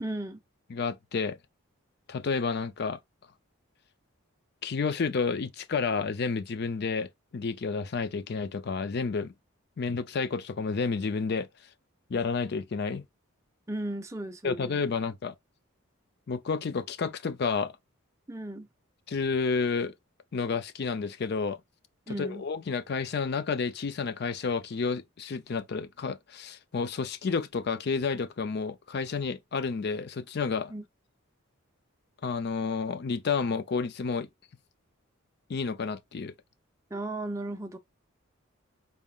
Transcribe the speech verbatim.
うん。があって、例えばなんか、起業すると一から全部自分で利益を出さないといけないとか、全部めんどくさいこととかも全部自分でやらないといけない。うん、そうですよね。例えばなんか、僕は結構企画とかうん。するのが好きなんですけど、例えばうん。大きな会社の中で小さな会社を起業するってなったら、か、もう組織力とか経済力がもう会社にあるんで、そっちの方が、うん。あのーリターンも効率もいいのかなっていう。ああ、なるほど。